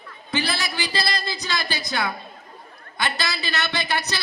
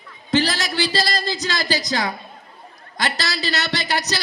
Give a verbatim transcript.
పిల్లలకు విద్యలు అందించిన అధ్యక్ష. అట్లాంటి నాపై కక్ష